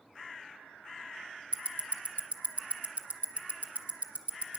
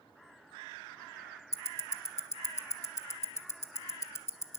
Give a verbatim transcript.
(no speech)